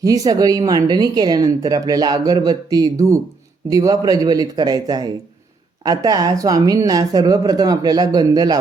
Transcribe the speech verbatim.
ही सगळी मांडणी केल्यानंतर आपल्याला अगरबत्ती, धूप, दिवा प्रज्वलित करायचा आहे. आता स्वामींना सर्वप्रथम आपल्याला गंध लाव